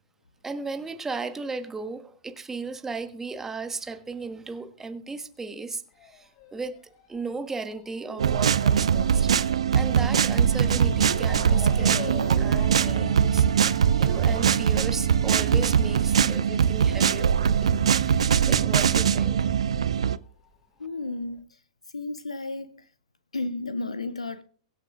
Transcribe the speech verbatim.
And when we try to let go, it feels like we are stepping into empty space with no guarantee of what comes next. And that uncertainty can be scary and feels, you know, and fears always makes everything heavier. Like what do you think? Hmm. Seems like the morning thought